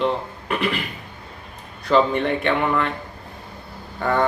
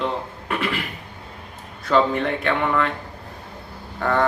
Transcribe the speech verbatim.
তো সব মিলাই কেমন হয়